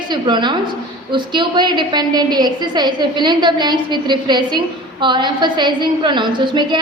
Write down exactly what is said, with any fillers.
Pronounce, उसके ऊपर dependent exercise है, fill in the blanks with refreshing और एम्फसाइजिंग प्रोनाउंस। उसमें क्या